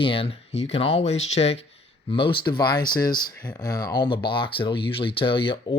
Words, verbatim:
Again, you can always check most devices uh, on the box. It'll usually tell you,